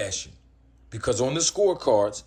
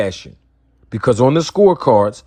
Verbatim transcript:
Because on the scorecards,